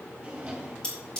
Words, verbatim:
(no speech)